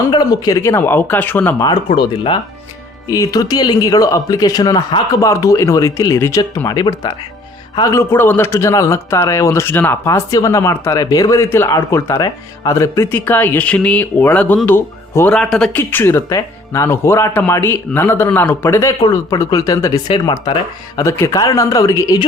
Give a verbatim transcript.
ಮಂಗಳಮುಖಿಯರಿಗೆ ನಾವು ಅವಕಾಶವನ್ನು ಮಾಡಿಕೊಡೋದಿಲ್ಲ. ಈ ತೃತೀಯ ಲಿಂಗಿಗಳು ಅಪ್ಲಿಕೇಶನನ್ನು ಹಾಕಬಾರ್ದು ಎನ್ನುವ ರೀತಿಯಲ್ಲಿ ರಿಜೆಕ್ಟ್ ಮಾಡಿಬಿಡ್ತಾರೆ. ಆಗಲೂ ಕೂಡ ಒಂದಷ್ಟು ಜನ ನಗ್ತಾರೆ, ಒಂದಷ್ಟು ಜನ ಅಪಹಾಸ್ಯವನ್ನು ಮಾಡ್ತಾರೆ, ಬೇರೆ ಬೇರೆ ರೀತಿಯಲ್ಲಿ ಆಡ್ಕೊಳ್ತಾರೆ. ಆದರೆ ಪ್ರೀತಿಕಾ ಯಶಿನಿ ಒಳಗೊಂದು ಹೋರಾಟದ ಕಿಚ್ಚು ಇರುತ್ತೆ. ನಾನು ಹೋರಾಟ ಮಾಡಿ ನನ್ನದನ್ನು ನಾನು ಪಡೆದೇ ಕೊಳ್ಳು ಪಡೆದುಕೊಳ್ತೇನೆ ಅಂತ ಡಿಸೈಡ್ ಮಾಡ್ತಾರೆ. ಅದಕ್ಕೆ ಕಾರಣ ಅಂದರೆ ಅವರಿಗೆ ಎಜು